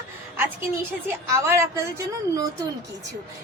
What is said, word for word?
আজকে নিয়ে এসেছি আবার আপনাদের জন্য নতুন কিছু।